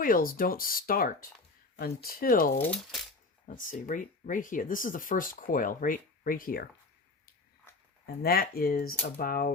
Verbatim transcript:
coils don't start until, let's see, right right here. This is the first coil, right right here. And that is about